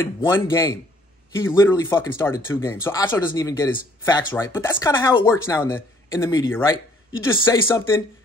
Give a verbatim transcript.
one game. He literally fucking started two games. So Acho doesn't even get his facts right. But that's kind of how it works now in the in the media, right? You just say something,